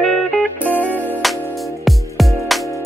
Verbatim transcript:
(no speech)